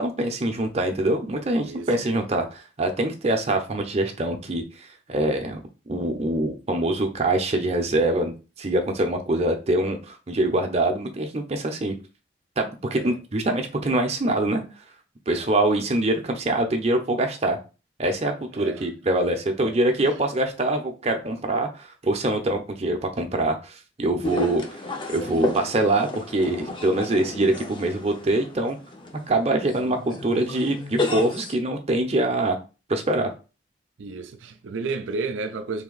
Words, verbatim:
não pensa em juntar, entendeu? Muita gente não Isso. pensa em juntar. Ela tem que ter essa forma de gestão que é, o, o famoso caixa de reserva, se acontecer alguma coisa, ela ter um, um dinheiro guardado. Muita gente não pensa assim. Tá? Porque, justamente porque não é ensinado, né? O pessoal ensina o dinheiro como assim, ah, eu tenho dinheiro, eu vou gastar. Essa é a cultura É. que prevalece. Eu tenho dinheiro aqui, eu posso gastar, eu vou- quero comprar, ou se eu não tenho com dinheiro para comprar, eu vou, eu vou parcelar, porque pelo menos esse dinheiro aqui por mês eu vou ter, então acaba gerando uma cultura de, de povos que não tende a prosperar. Isso. Eu me lembrei, né, de uma coisa que